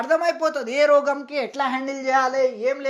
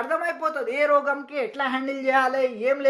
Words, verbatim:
అర్థమైపోతుంది ఏ రోగంకి ఎట్లా హ్యాండిల్ చేయాలి, ఏం